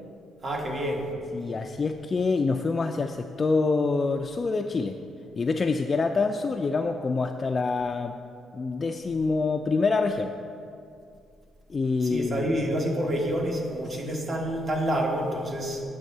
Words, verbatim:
Ah, qué bien. Sí, así es que y nos fuimos hacia el sector sur de Chile. Y de hecho ni siquiera tan sur, llegamos como hasta la décimo primera región. Sí, está Y dividido así por regiones y como Chile es tan, tan largo, entonces